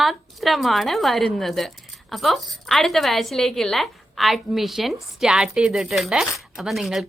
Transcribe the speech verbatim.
മാത്രമാണ് വരുന്നത്. അപ്പോൾ അടുത്ത ബാച്ചിലേക്കുള്ള അഡ്മിഷൻ സ്റ്റാർട്ട് ചെയ്തിട്ടുണ്ട്. അപ്പോൾ നിങ്ങൾക്ക്